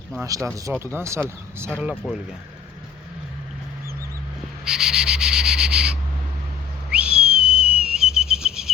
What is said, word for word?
Mana shular zotidan sal saralab qo'yilgan.